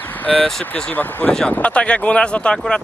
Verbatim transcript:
e, szybkie żniwa kukurydziane. A tak jak u nas, no to akurat